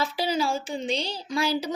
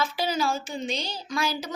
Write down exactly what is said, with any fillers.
Afternoon అవుతుంది. మా ఇంటి